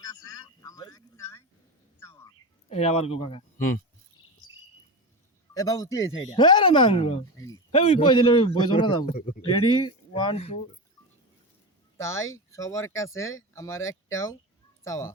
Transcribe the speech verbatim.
এই আবার গো কাকা হুম এ বাবু তুই এই সাইডে এ রে মাংলো এই ওই কই দিলে বইছো না যাব রেডি ওয়ান টু তাই সবার কাছে আমার একটাও চাওয়া